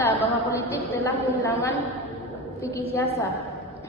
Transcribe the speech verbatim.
bahwa politik telah kehilangan fikih siasa.